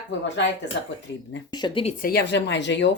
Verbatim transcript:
ви вважаєте за потрібне. Що, дивіться, я вже майже його